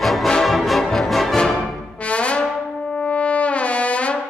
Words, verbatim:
(no speech)